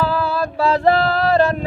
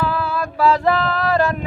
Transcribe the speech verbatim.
बाजार